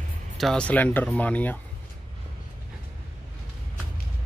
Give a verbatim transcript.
चार सिलेंडर रमानिया।